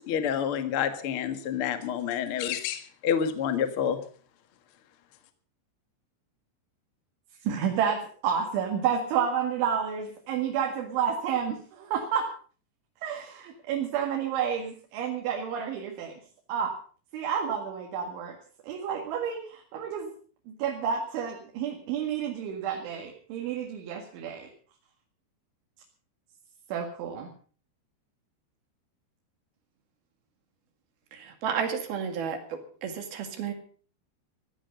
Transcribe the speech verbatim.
you know, in God's hands in that moment. It was it was wonderful. That's awesome. That's twelve hundred dollars. And you got to bless him in so many ways. And you got your water heater fixed. Ah, see, I love the way God works. He's like, let me, let me just get that to, he, he needed you that day. He needed you yesterday. So cool. Well, I just wanted to, is this testimony